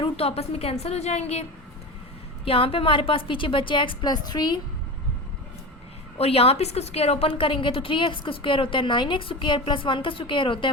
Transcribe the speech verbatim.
Root तो आपस में कैंसिल हो जाएंगे। यहाँ पे हमारे पास पीछे बचे एक्स प्लस थ्री और यहाँ पे इसका स्क्वायर ओपन करेंगे तो थ्री एक्स का स्क्वायर होता है nine x square plus one का स्क्वायर होता है